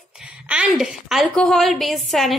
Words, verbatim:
And alcohol based sanitizer